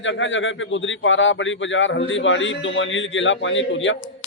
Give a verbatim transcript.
जगह जगह पे गुदरी पारा, बड़ी बाजार, हल्दीबाड़ी, डोमनहिल, गेला पानी, कोरिया